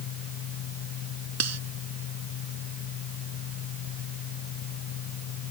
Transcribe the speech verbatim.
(no speech)